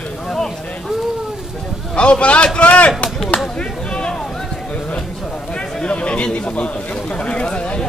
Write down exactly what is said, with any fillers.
¡Vamos para adentro, eh!